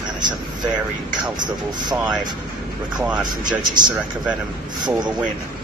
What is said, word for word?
And it's a very comfortable five required from Jyoti Surekavedanam for the win.